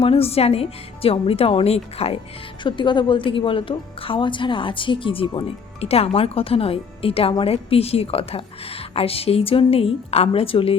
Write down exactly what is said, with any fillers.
মানুষ জানে যে অমৃতা অনেক খায়। সত্যি কথা বলতে কি বলো তো, খাওয়া ছাড়া আছে কি জীবনে? এটা আমার কথা নয়, এটা আমার এক পিসির কথা। আর সেই জন্যেই আমরা চলে